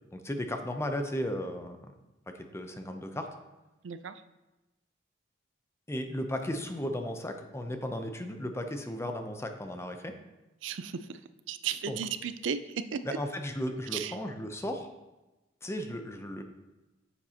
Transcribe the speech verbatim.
Donc tu sais des cartes normales, hein, tu sais, heu, paquet de cinquante-deux cartes D'accord. et le paquet s'ouvre dans mon sac. On est pendant l'étude, le paquet s'est ouvert dans mon sac pendant la récré. Tu t'es fait Donc, disputer? bah, en fait, je le je le prends, je le sors, tu sais, je le je le